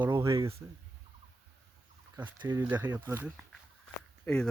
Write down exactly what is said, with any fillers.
বড় হয়ে গেছে। কাছ থেকে যদি দেখাই আপনাদের, এই